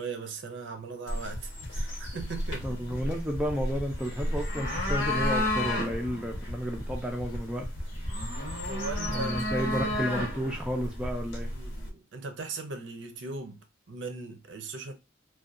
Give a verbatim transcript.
بس انا عمال اضيع وقت. طب بمناسبة بقى الموضوع ده، انت بتحب اصلا تستخدم ايه اكتر، ولا ايه البرنامج اللي بتقضي عليه معظم الوقت؟ يعني انت ايه البرامج اللي ما بتطوش خالص بقى ولا ايه؟ انت بتحسب اليوتيوب من السوشيال